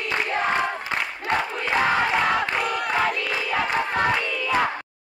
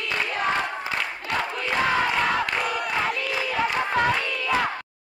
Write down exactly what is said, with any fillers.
(no speech)